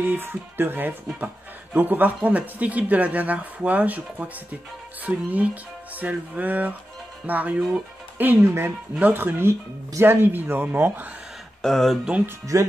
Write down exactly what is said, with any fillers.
foot de rêve ou pas. Donc on va reprendre la petite équipe de la dernière fois. Je crois que c'était Sonic, Silver, Mario et nous-mêmes, notre nid bien évidemment. Euh, donc duel